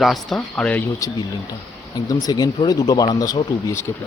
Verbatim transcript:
রাস্তা আর এই হচ্ছে বিল্ডিংটা, একদম সেকেন্ড ফ্লোরে দুটো বারান্দা সহ টু বিএইচকে ফ্ল্যাট।